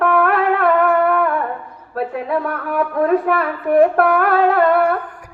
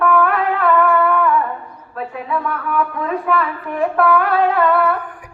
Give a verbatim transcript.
पाळा वचन महापुरुषांचे पाळा।